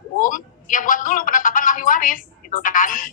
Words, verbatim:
hukum, ya buat dulu penetapan ahli waris gitu kan.